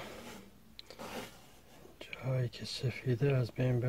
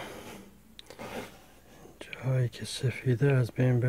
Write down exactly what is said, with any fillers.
جاهایی که سفیده از بین